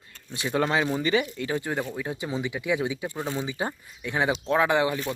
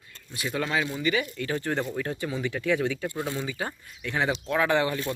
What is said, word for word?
শীতলা মায়ের মন্দিরে। এইটা হচ্ছে দেখো, ওইটা হচ্ছে মন্দিরটা, ঠিক আছে, ওই দিকটা পুরোটা মন্দিরটা। এখানে দেখো কড়াটা দেখো খালি কত